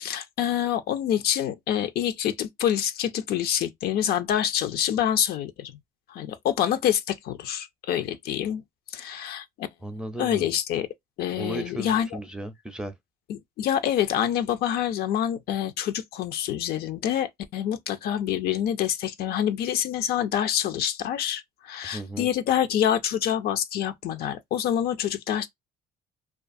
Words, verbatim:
Eee, onun için, eee, iyi kötü polis, kötü polis şeklinde mesela ders çalışı ben söylerim. Hani o bana destek olur, öyle diyeyim. E, öyle Anladım. işte. Olayı Eee, yani çözmüşsünüz ya. Güzel. ya evet anne baba her zaman e, çocuk konusu üzerinde e, mutlaka birbirini destekleme. Hani birisi mesela ders çalış der. Hı hı. Diğeri der ki ya çocuğa baskı yapma der. O zaman o çocuk ders